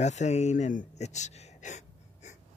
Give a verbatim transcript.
methane, and it's